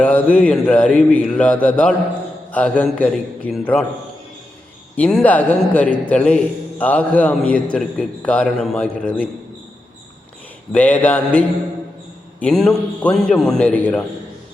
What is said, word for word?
அது என்ற அறிவு இல்லாததால் அகங்கரிக்கின்றான். இந்த அகங்கரித்தலே ஆகாமியத்திற்கு காரணமாகிறது. வேதாந்தி இன்னும் கொஞ்சம் முன்னேறுகிறான்.